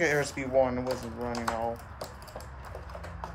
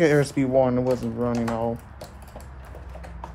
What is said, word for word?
Airspeed one wasn't running off.